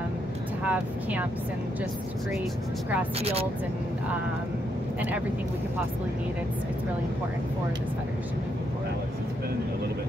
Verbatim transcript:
um, to have camps and just great grass fields and um, and everything we could possibly need. It's it's really important for this federation moving forward. Alex, it's been a little bit